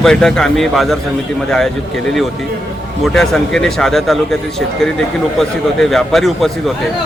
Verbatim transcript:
बैठक आम्ही बाजार समितीमध्ये आयोजित केलेली होती। मोठ्या संख्येने शहादा तालुक्यातील शेतकरी देखील उपस्थित होते, व्यापारी उपस्थित होते।